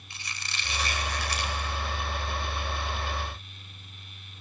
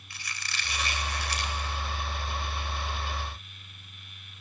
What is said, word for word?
(no speech)